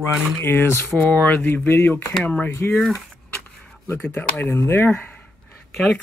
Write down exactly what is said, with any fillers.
running is for the video camera here. Look at that right in there. Caddx